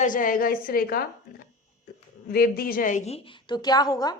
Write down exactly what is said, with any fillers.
आ जाएगा, इस तरह का वेव दी जाएगी तो क्या होगा,